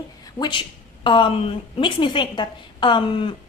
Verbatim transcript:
which um, makes me think that um,